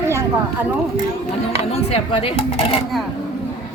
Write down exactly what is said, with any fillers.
ยังก่อนอันนู้นอันนู้นอันนู้นแซ่บกว่าดิค่ะ